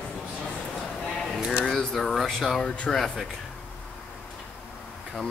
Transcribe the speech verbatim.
Here is the rush hour traffic coming.